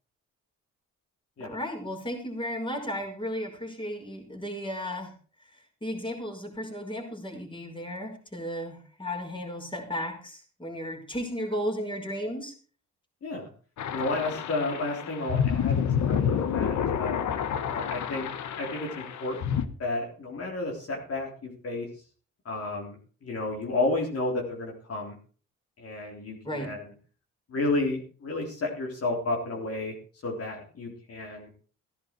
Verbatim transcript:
All right. Well, thank you very much. I really appreciate you, the uh, the examples, the personal examples that you gave there to how to handle setbacks when you're chasing your goals and your dreams. Yeah. And the last uh, last thing I'll add is that uh, I think I think it's important that no matter the setback you face, um, you know, you always know that they're going to come, and you Right. can really really set yourself up in a way so that you can